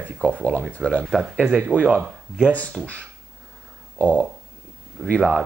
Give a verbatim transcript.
kikap valamit velem. Tehát ez egy olyan gesztus a világ